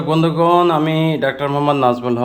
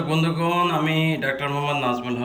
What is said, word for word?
বন্ধুগণ, আমি ডাক্তার মোহাম্মদ নাজমুল হক।